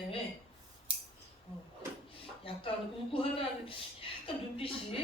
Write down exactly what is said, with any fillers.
왜? 어. 약간 우구하다는 약간 눈빛이